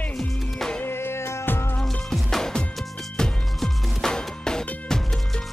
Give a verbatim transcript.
(no speech)